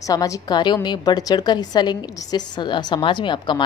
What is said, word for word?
सामाजिक कार्यों में बढ़ चढ़कर हिस्सा लेंगे, जिससे समाज में आपका